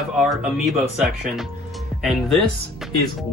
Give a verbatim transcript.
Our amiibo section, and this is